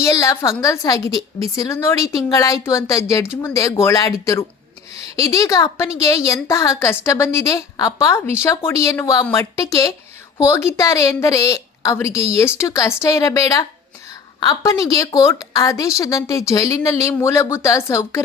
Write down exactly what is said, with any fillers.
ಎಲ್ಲ ಫಂಗಲ್ಸ್ ಆಗಿದೆ, ಬಿಸಿಲು ನೋಡಿ ತಿಂಗಳಾಯಿತು ಅಂತ ಜಡ್ಜ್ ಮುಂದೆ ಗೋಳಾಡಿದ್ದರು. ಇದೀಗ ಅಪ್ಪನಿಗೆ ಎಂತಹ ಕಷ್ಟ ಬಂದಿದೆ, ಅಪ್ಪ ವಿಷ ಕೊಡಿ ಎನ್ನುವ ಮಟ್ಟಕ್ಕೆ ಹೋಗಿದ್ದಾರೆ ಎಂದರೆ ಅವರಿಗೆ ಎಷ್ಟು ಕಷ್ಟ ಇರಬೇಡ. ಅಪ್ಪನಿಗೆ ಕೋರ್ಟ್ ಆದೇಶದಂತೆ ಜೈಲಿನಲ್ಲಿ ಮೂಲಭೂತ ಸೌಕರ್ಯ